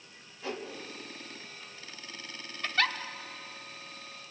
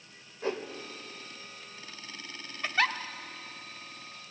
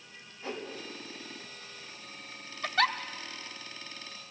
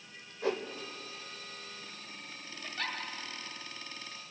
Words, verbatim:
(no speech)